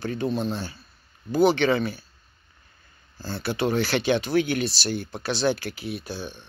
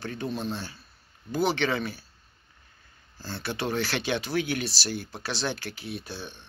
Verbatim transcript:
придумано блогерами, которые хотят выделиться и показать какие-то